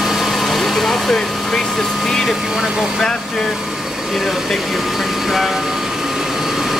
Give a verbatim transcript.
You can also increase the speed if you want to go faster. It'll take you pretty fast.